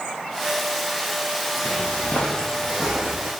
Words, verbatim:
(no speech)